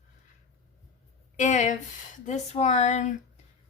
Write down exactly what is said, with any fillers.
if this one